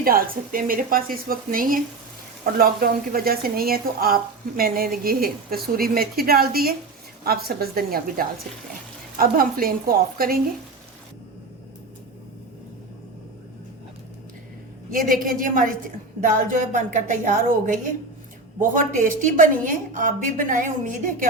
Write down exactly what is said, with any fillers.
डाल सकते हैं। मेरे पास इस वक्त नहीं है और लॉकडाउन की वजह से नहीं है, तो आप मैंने ये कसूरी मेथी डाल दी है, आप सब्ज़ धनिया भी डाल सकते हैं। अब हम फ्लेम को ऑफ करेंगे। ये देखें जी, हमारी दाल जो है बनकर तैयार हो गई है, बहुत टेस्टी बनी है। आप भी बनाएं, उम्मीद है कि